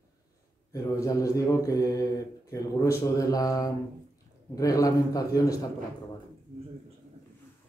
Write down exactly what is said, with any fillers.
Pero ya les digo que, que el grueso de la reglamentación está por aprobar.